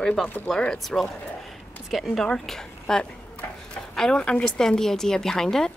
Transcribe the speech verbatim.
Sorry about the blur, it's real, it's getting dark, but I don't understand the idea behind it.